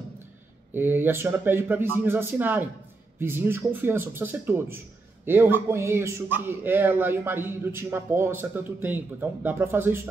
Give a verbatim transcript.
E a senhora pede para vizinhos assinarem. Vizinhos de confiança, não precisa ser todos. Eu reconheço que ela e o marido tinham uma posse há tanto tempo, então dá para fazer isso.